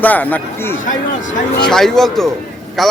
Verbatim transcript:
না কি শাহিওয়াল তো